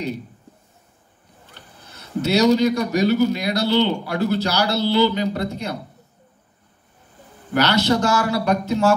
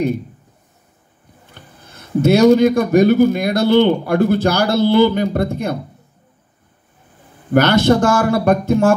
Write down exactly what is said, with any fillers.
దేవుని యొక్క వెలుగు నీడలో అడుగు జాడల్లో మేము బ్రతికాం. వేషధారణ భక్తి మాకు